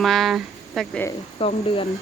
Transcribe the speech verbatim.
มาตั้งแต่สองเดือน